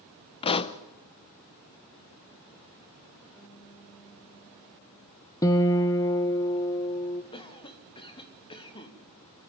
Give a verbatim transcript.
(no speech)